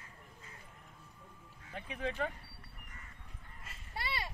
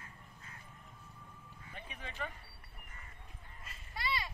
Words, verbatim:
नक्कीच भेटलं.